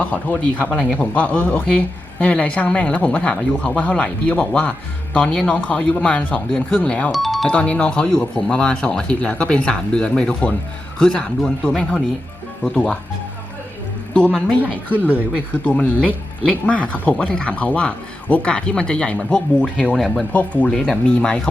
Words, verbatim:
ก็ขอโทษดีครับอะไรเงี้ยผมก็เออโอเคไม่เป็นไรช่างแม่งแล้วผมก็ถามอายุเขาว่าเท่าไหร่พี่ก็บอกว่าตอนนี้น้องเขาอายุประมาณสองเดือนครึ่งแล้วแล้วตอนนี้น้องเขาอยู่กับผมประมาณสองอาทิตย์แล้วก็เป็นสามเดือนไปทุกคนคือสามเดือนตัวแม่งเท่านี้ตัวตัวตัวมันไม่ใหญ่ขึ้นเลยเว้ยคือตัวมันเล็กเล็กมากครับผมก็เลยถามเขาว่าโอกาสที่มันจะใหญ่เหมือนพวกบูเทลเนี่ยเหมือนพวกฟูลเลสเนี่ยมีไหมเขา